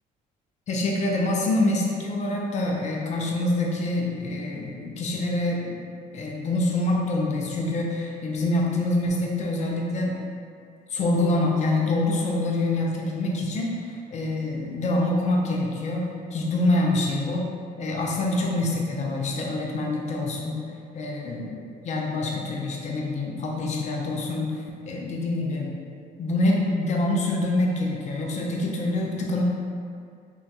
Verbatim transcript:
Teşekkür ederim. Aslında mesleki olarak da e, karşımızdaki e, kişilere e, bunu sunmak durumundayız. Çünkü e, bizim yaptığımız meslekte özellikle sorgulamak, yani doğru soruları yöneltebilmek için e, devamlı okumak gerekiyor. Hiç durmayan bir şey bu. E, aslında birçok meslekte de var, işte öğretmenlikte olsun, e, yani başka türlü işte ne bileyim halkla ilişkilerde olsun, e, dediğim gibi bunu hep devamlı sürdürmek gerekiyor. Yoksa öteki türlü tıkın